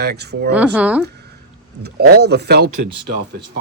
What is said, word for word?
bags for us. Mm-hmm. All the felted stuff is fine.